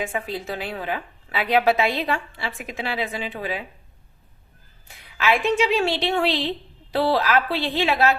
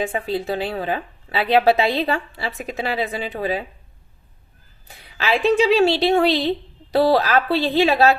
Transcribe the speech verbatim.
ऐसा फील तो नहीं हो रहा। आगे आप बताइएगा आपसे कितना रेजोनेट हो रहा है। आई थिंक जब ये मीटिंग हुई तो आपको यही लगा